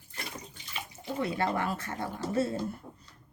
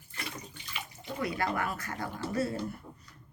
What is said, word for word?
โอ้ยระวังค่ะระวังลื่น